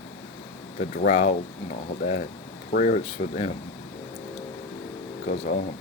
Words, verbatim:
the drought and all that. Prayers for them, because um,